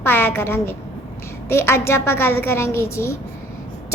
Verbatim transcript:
ਪਾਇਆ ਕਰਾਂਗੇ। ਤੇ ਅੱਜ ਆਪਾਂ ਗੱਲ ਕਰਾਂਗੇ ਜੀ